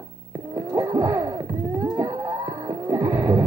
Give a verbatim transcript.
(no speech)